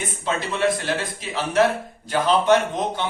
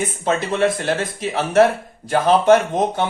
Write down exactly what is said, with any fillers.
इस particular syllabus के अंदर जहां पर वो कम